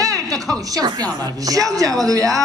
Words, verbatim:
这口想想吧，兄弟。想想吧，对呀。